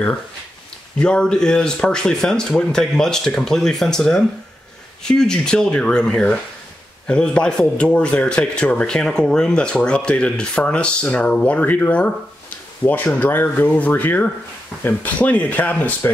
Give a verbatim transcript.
here. Yard is partially fenced. Wouldn't take much to completely fence it in. Huge utility room here. And those bifold doors there take you to our mechanical room. That's where our updated furnace and our water heater are. Washer and dryer go over here. And plenty of cabinet space.